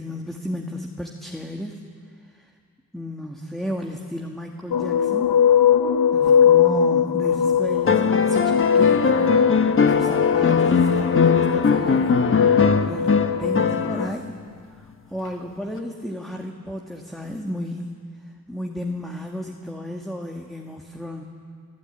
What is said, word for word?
unas vestimentas súper chéveres, no sé, o al estilo Michael Jackson, así como de esa escuela, su chaqueta, los zapatos, de repente por ahí, o algo por el estilo Harry Potter, ¿sabes? Muy, muy de magos y todo eso, de Game of Thrones.